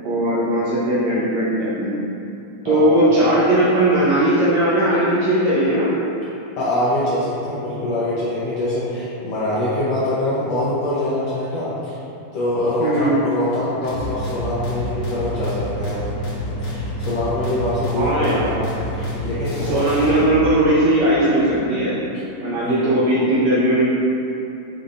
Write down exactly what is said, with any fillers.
और वहाँ से फिर नैनीताल रिटर्न में। तो वो चार दिन अपन मनाली चलने वाले हैं, आगे पीछे भी चलेंगे ना? हाँ, आगे चल सकते हैं, बिल्कुल आगे चलेंगे। जैसे मनाली के बाद अगर हम और ऊपर जाना चाहें ना, तो रोहतंग हम्म। रोहतंग पास और सोलांग वैली की तरफ जा सकते हैं। सोलांग वैली वहाँ से दूर हाँ पड़ता है, यार, लेकिन वो सोलंग में अपन को थोड़ी सी आइस मिल सकती है। मनाली तो अभी इतनी गर्मी में